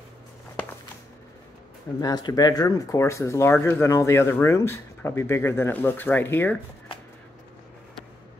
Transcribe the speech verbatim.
The master bedroom, of course, is larger than all the other rooms, probably bigger than it looks right here.